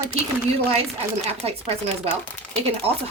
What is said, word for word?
Pea can be utilized as an appetite suppressant as well. It can also